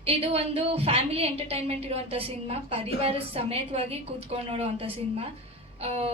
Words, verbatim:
ಇದು ಒಂದು family entertainment ಇರುವಂಥ ಸಿನಿಮಾ, ಪರಿವಾರ ಸಮೇತವಾಗಿ ಕೂತ್ಕೊಂಡು ನೋಡುವಂಥ ಸಿನಿಮಾ.